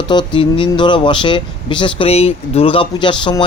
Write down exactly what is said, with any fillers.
তো তিন দিন ধরে বসে। বিশেষ করে এই দুর্গা পূজার সময়